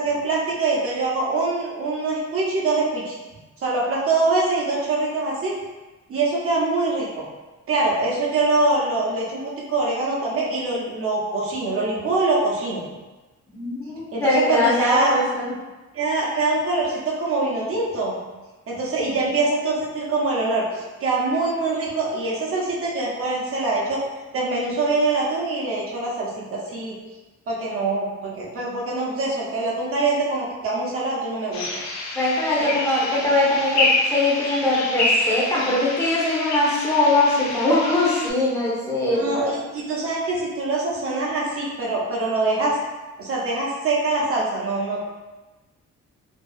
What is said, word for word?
que es plasticadito, yo hago un, un squish y dos squish. O sea, lo aplasto dos veces y dos chorritos así. Y eso queda muy rico. Claro, eso yo lo, lo, le echo un poquito de orégano también y lo, lo cocino, lo licuo y lo cocino. Entonces cuando ya queda, queda un colorcito como vino tinto. Entonces, y ya empiezas tú a sentir como el olor. Queda muy muy rico y esa salsita yo después se la echo, desmenuzo bien el atún y le echo la salsita así, para que no, porque, porque no eso, que el atún caliente como que queda muy salado, no me gusta. Pero es que yo te voy a tener que seguir pidiendo recetas, porque es que yo soy demasiado básica, no cocino, es no, y, y tú sabes que si tú lo sazonas así, pero, pero lo dejas, o sea, dejas seca la salsa, no, no.